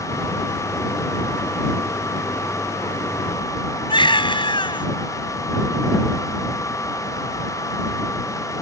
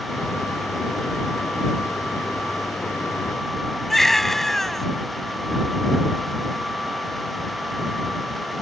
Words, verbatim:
(no speech)